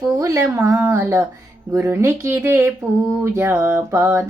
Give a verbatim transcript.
పూలమాల గురునికిదే పూజ పాద